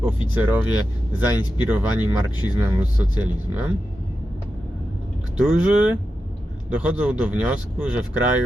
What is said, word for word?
oficerowie zainspirowani marksizmem lub socjalizmem, którzy dochodzą do wniosku, że w kraju